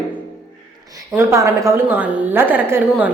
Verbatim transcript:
ഞങ്ങൾ പാറമേക്കാവിൽ നല്ല തിരക്കായിരുന്നു.